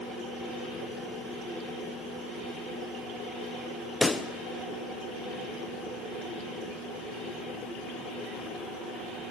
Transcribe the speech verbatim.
(no speech)